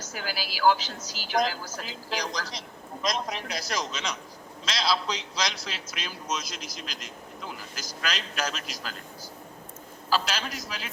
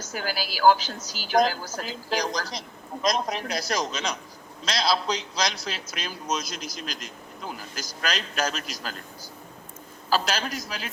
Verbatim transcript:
से मैंने ये ऑप्शन सी जो है वो सेलेक्ट किया हुआ है। मेरा फ्रेंड ऐसे होगा ना, मैं आपको एक वेल फ्रेम्ड वर्जन इसी में दे देता हूँ ना, डिस्क्राइब डायबिटीज मेलिटस। अब डायबिटीज मेलिटस